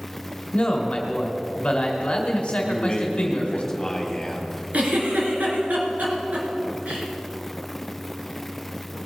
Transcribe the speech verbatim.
No, my boy, but I'd gladly have sacrificed a finger for what I am.